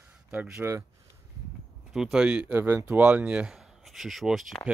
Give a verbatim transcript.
Także tutaj ewentualnie w przyszłości